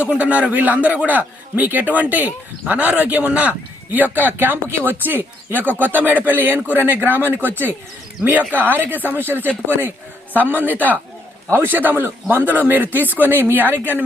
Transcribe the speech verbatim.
అనుకుంటున్నారు. వీళ్ళందరూ కూడా మీకు ఎటువంటి అనారోగ్యం ఉన్నా ఈ యొక్క క్యాంపుకి వచ్చి ఈ యొక్క కొత్తమేడపల్లి ఏన్కూరు అనే గ్రామానికి వచ్చి మీ యొక్క ఆరోగ్య సమస్యలు చెప్పుకొని సంబంధిత ఔషధములు మందులు మీరు తీసుకొని మీ ఆరోగ్యాన్ని